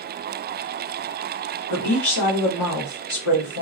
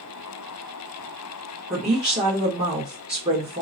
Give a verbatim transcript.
From each side of the mouth sprayed